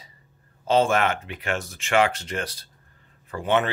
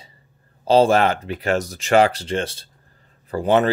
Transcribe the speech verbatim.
all that because the Chucks just, for one